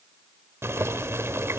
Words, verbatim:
(no speech)